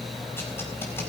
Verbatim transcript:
(no speech)